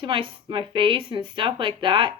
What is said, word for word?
to my, my face and stuff like that.